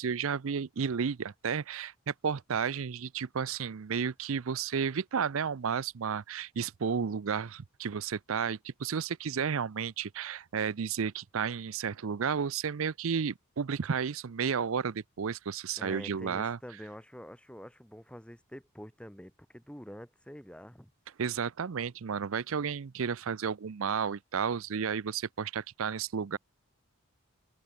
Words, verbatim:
Eu já vi e li até reportagens de tipo assim, meio que você evitar, né, ao máximo a expor o lugar que você tá. E tipo, se você quiser realmente é, dizer que tá em certo lugar, você meio que publicar isso meia hora depois que você saiu É, de tem isso lá. também. Eu acho, acho, acho bom fazer isso depois também, porque durante, sei lá. Exatamente, mano. Vai que alguém queira fazer algum mal e tal, e aí você postar que tá nesse lugar.